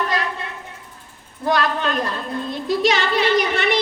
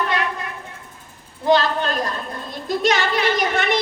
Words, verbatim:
वो आपको याद नहीं है क्योंकि आपने यहाँ नहीं